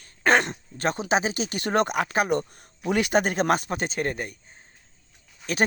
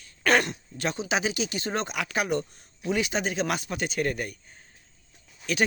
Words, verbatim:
যখন তাদেরকে কিছু লোক আটকালো, পুলিশ তাদেরকে মাঝপথে ছেড়ে দেয়। এটা